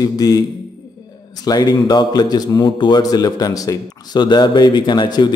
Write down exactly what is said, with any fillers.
if the sliding dock clutch is moved towards the left hand side. So thereby we can achieve